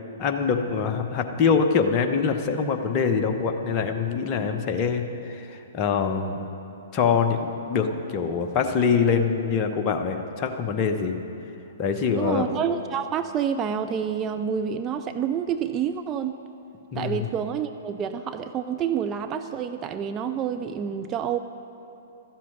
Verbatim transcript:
ăn được ờ, hạt tiêu các kiểu này em nghĩ là sẽ không gặp vấn đề gì đâu cô ạ, nên là em nghĩ là em sẽ ờ, cho những được kiểu parsley lên như là cô bảo đấy, chắc không vấn đề gì. Đấy chỉ Đúng ờ, rồi, có cho parsley vào thì ờ, mùi vị nó sẽ đúng cái vị Ý hơn. Tại vì thường á, nhiều người Việt á, họ sẽ không thích mùi lá parsley tại vì nó hơi bị ừm, châu Âu.